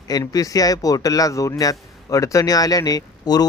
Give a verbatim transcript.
N P C I पोर्टलला जोडण्यात अडचणी आल्याने उर्वरित